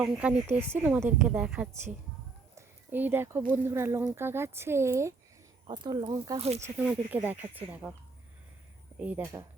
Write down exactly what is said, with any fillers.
লঙ্কা নিতে এসেছি, তোমাদেরকে দেখাচ্ছি। এই দেখো বন্ধুরা, লঙ্কা গাছে কত লঙ্কা হয়েছে, তোমাদেরকে দেখাচ্ছি। দেখো এই দেখো